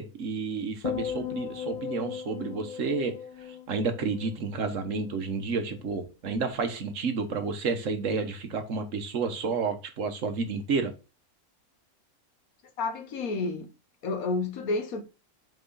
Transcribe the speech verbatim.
e, e saber sua, opini- sua opinião sobre. Você ainda acredita em casamento hoje em dia? Tipo, ainda faz sentido pra você essa ideia de ficar com uma pessoa só, tipo, a sua vida inteira? Você sabe que eu, eu estudei